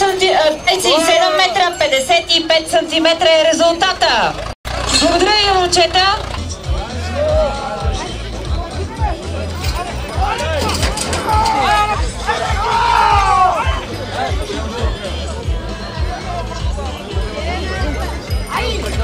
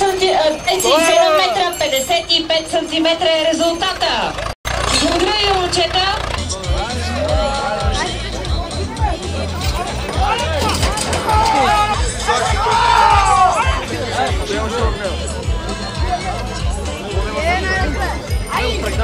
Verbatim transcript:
sedm metra padesát pět centimetrů резултата. Благодаря, момчета.